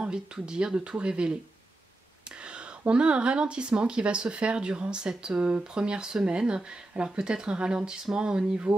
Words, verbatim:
envie de tout dire, de tout révéler. On a un ralentissement qui va se faire durant cette euh, première semaine. Alors peut-être un ralentissement au niveau